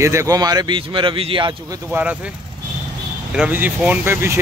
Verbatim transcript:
ये देखो हमारे बीच में रवि जी आ चुके दोबारा से। रवि जी फोन पे भी